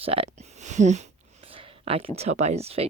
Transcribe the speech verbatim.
Sad. I can tell by his face.